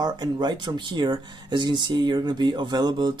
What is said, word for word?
and right from here, as you can see, you're going to be available